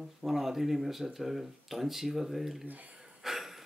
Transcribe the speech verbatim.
vanad inimesed tantsivad veel.